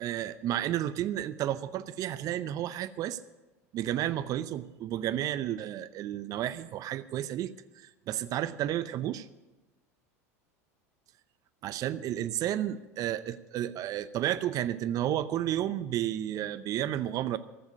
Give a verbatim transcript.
آه، مع ان الروتين انت لو فكرت فيه هتلاقي ان هو حاجه كويسه بجميع المقاييس وبجميع ال- النواحي، هو حاجه كويسه ليك. بس انت عارف انت ليه ما بتحبوش؟ عشان الانسان آه، آه، آه، طبيعته كانت ان هو كل يوم بي بيعمل مغامره